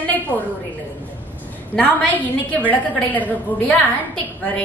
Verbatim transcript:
சென்னை போரூரிலிருந்து நாம இன்னைக்கு விளக்கு கடையில் இருக்கக்கூடிய ஆன்டிக் வெரைட்டி